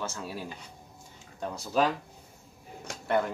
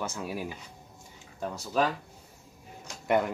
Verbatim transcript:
pasang ini nih. Kita masukkan pernya.